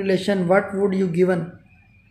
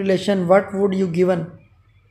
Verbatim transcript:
relation, what would you given?